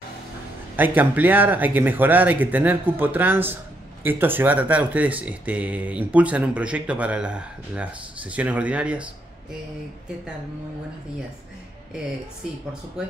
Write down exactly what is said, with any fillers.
Hay que ampliar, hay que mejorar, hay que tener cupo trans. Esto se va a tratar, ¿ustedes este, impulsan un proyecto para la, las sesiones ordinarias? Eh, ¿Qué tal? Muy buenos días. Eh, sí, por supuesto.